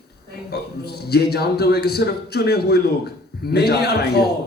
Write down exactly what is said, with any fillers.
ये जानते हुए कि सिर्फ चुने हुए लोग निजात पाएंगे।